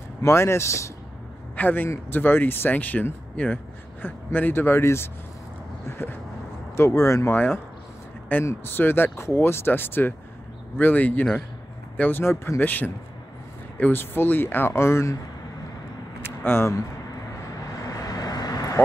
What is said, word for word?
minus having devotee sanction. You know, many devotees thought we were in Maya, and so that caused us to really, you know, there was no permission. It was fully our own um,